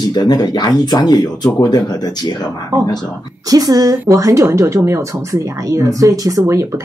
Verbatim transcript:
自己的那个牙医专业有做过任何的结合吗？哦，那时候其实我很久很久就没有从事牙医了，嗯、所以其实我也不太